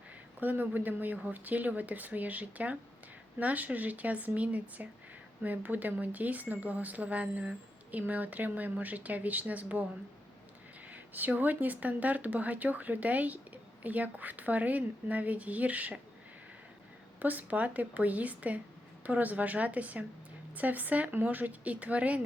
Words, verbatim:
коли ми будемо його втілювати в своє життя, наше життя зміниться, ми будемо дійсно благословенними і ми отримуємо життя вічне з Богом. Сьогодні стандарт багатьох людей, як у тварин, навіть гірше. Поспати, поїсти, порозважатися – це все можуть і тварини.